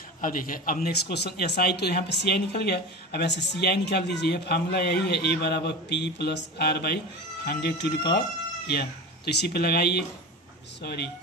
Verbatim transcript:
अब देखिए अब नेक्स्ट क्वेश्चन एस आई, तो यहाँ पे सी आई निकल गया। अब यहाँ से सी आई निकाल दीजिए, फार्मूला यही है ए बराबर P plus R by hundred to the power N. तो इसी पे लगाइए, सॉरी